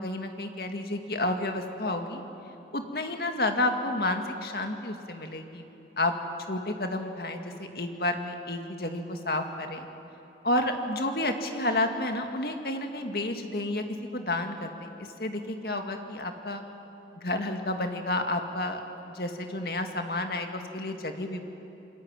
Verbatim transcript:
कहीं न कहीं कह लीजिए कि अव्यवस्था होगी, उतना ही ना ज़्यादा आपको मानसिक शांति उससे मिलेगी। आप छोटे कदम उठाएँ, जैसे एक बार में एक ही जगह को साफ करें और जो भी अच्छी हालात में है ना, उन्हें कहीं न कहीं बेच दें या किसी को दान कर दें। इससे देखिए क्या होगा कि आपका घर हल्का बनेगा, आपका जैसे जो नया सामान आएगा उसके लिए जगह भी